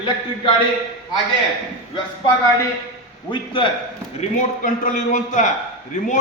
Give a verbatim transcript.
electric ಗಾಡಿ ಹಾಗೆ Vespa ಗಾಡಿ ವಿತ್ ರಿಮೋಟ್ ಕಂಟ್ರೋಲ್ ಇರುವಂತ ರಿಮೋಟ್